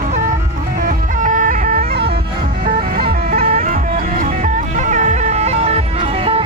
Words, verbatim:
(no speech)